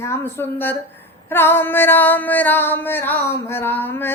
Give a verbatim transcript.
श्याम सुंदर राम राम राम राम राम